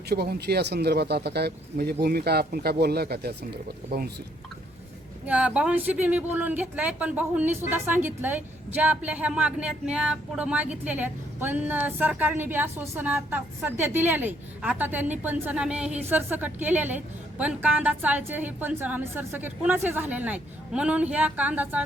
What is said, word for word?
भाऊंची या संदर्भात आता काय म्हणजे भूमिका आपण काय बोललाय का त्या संदर्भात भाऊंशी? भाऊंशी बी मी बोलून घेतलंय, पण भाऊंनी सुद्धा सांगितलंय ज्या आपल्या ह्या मागण्यात मी पुढे मागितलेल्या आहेत, पण सरकारने बी आश्वासन आता सध्या दिलेलं आहे. आता त्यांनी पंचनामे ही सरसकट केलेले आहेत, पण कांदा चाळचे हे पंचनामे सरसकट कुणाचे झालेले नाहीत, म्हणून ह्या कांदा चाळ